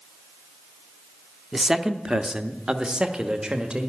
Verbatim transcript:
The second person of the secular Trinity.